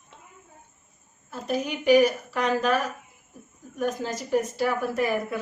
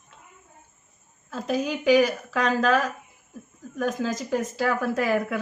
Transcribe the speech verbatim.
आता ही पे कांदा लसणाची पेस्ट आपण तयार कर